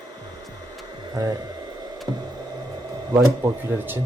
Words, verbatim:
Hani varip boküler için.